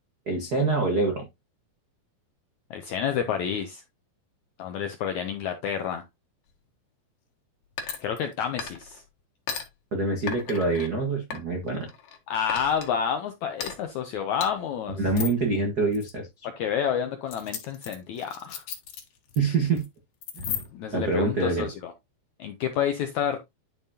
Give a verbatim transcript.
¿El Sena o el Ebro? El Sena es de París. Londres por allá en Inglaterra. Creo que el Támesis. Pues déjeme decirle que lo adivinó, pues muy buena. Ah, vamos para esta, socio, vamos. Anda muy inteligente hoy usted. Para que vea, hoy ando con la mente encendida. Entonces le pregunto, socio, ¿en qué país está